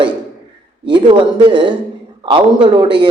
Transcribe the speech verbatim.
இது வந்து அவங்களுடைய